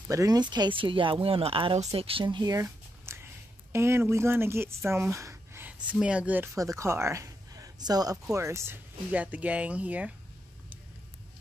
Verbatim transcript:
But in this case here, y'all, we're on the auto section here. And we're going to get some smell good for the car. So, of course, you got the gang here.